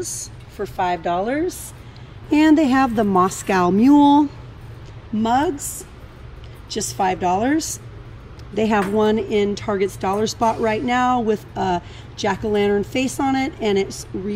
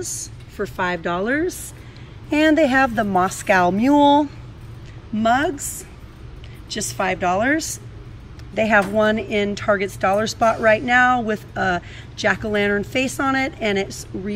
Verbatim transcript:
for five dollars. And they have the Moscow Mule mugs, just five dollars. They have one in Target's Dollar Spot right now with a jack-o'-lantern face on it, and it's